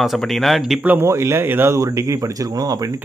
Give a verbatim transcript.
ஆசைப்பட்டீங்கன்னா டிப்ளமோ இல்லை ஏதாவது ஒரு டிகிரி படிச்சிருக்கணும் அப்படின்னு